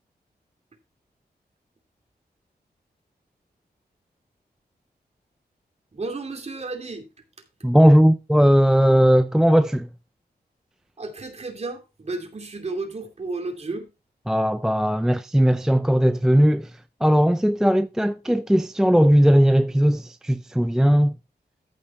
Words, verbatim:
Bonjour Monsieur Ali. Bonjour, euh, comment vas-tu? Ah, très très bien. Bah, du coup, je suis de retour pour euh, notre jeu. Ah bah merci, merci encore d'être venu. Alors on s'était arrêté à quelle question lors du dernier épisode, si tu te souviens?